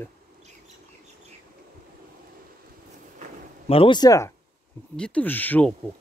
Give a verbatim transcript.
Маруся, иди ты в жопу.